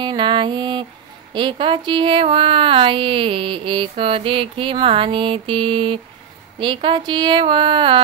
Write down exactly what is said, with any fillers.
नाही, एकाची हेवा आहे एक देखी मानिती, एकाची हेवा